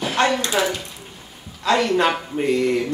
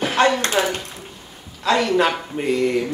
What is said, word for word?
Hay una, hay una eh,